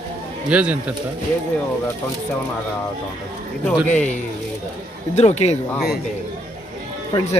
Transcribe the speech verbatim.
Age ఎంత sir? Age ఒక twenty seven అలా అవుతా ఉంటుంది. ఇద్దరు ఒకే ఇద్దరు ఒకే ఫ్రెండ్స్.